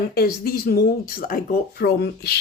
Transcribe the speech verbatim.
is these moulds that I got from